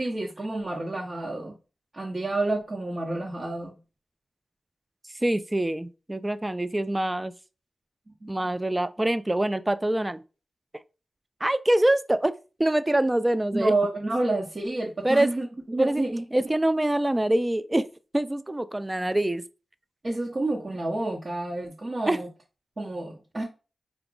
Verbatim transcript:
Sí, sí, es como más relajado. Andy habla como más relajado. Sí, sí, yo creo que Andy sí es más, más relajado. Por ejemplo, bueno, el Pato Donald. ¡Ay, qué susto! No me tiras, no sé, no sé. No, no habla así, el Pato Pero, es, pero sí. es, es que no me da la nariz. Eso es como con la nariz. Eso es como con la boca, es como, como, ah,